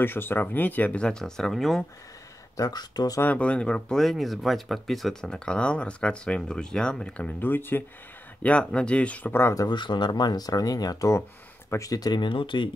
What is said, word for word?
еще сравнить, я обязательно сравню. Так что с вами был Игорплей, не забывайте подписываться на канал, рассказывать своим друзьям, рекомендуйте. Я надеюсь, что правда вышло нормальное сравнение, а то почти три минуты.